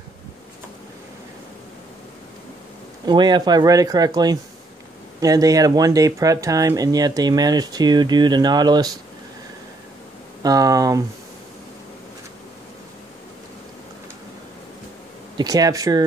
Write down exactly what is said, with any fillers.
way if I read it correctly, and they had a one-day prep time, and yet they managed to do the Nautilus. Um, to capture